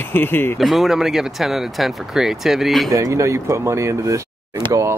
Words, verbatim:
The Moon, I'm gonna give a ten out of ten for creativity. Damn, you know you put money into this and go all